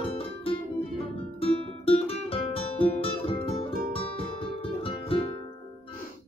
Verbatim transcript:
(no speech)